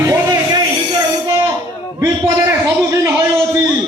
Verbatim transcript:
বিপদের সম্মুখীন হয়েছি।